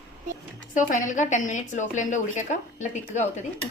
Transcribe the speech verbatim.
So ఫైనల్గా ten minutes లో ఫ్లేమ్లో ఉడికాక ఇలా థిక్గా అవుతుంది.